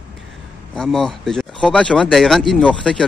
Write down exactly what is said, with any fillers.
اما به جای... خب بچه من دقیقاً این نقطه که